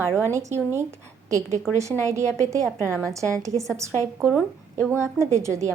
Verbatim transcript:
আরও অনেক unique cake decoration idea পেতে আপনারা আমার চ্যানেলটিকে সাবস্ক্রাইব করুন এবং আপনাদের যদি